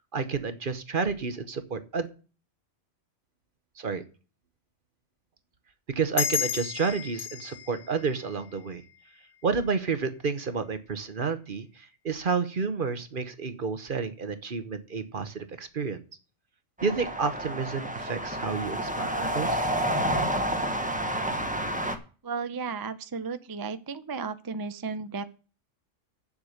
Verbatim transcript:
I can adjust strategies and support oth- sorry, because I can adjust strategies and support others along the way. One of my favorite things about my personality is how humor makes a goal setting and achievement a positive experience. Do you think optimism affects how you inspire others? Well, yeah, absolutely. I think my optimism def-